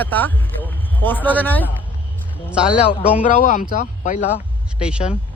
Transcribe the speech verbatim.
आता पोहोचलो तर नाही चालल्या डोंगरावर आमचा पहिला स्टेशन